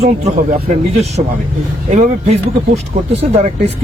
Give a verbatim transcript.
যন্ত্র হবে আপনার নিজস্বভাবে, এভাবে ফেসবুকে পোস্ট করতেছে, তার একটা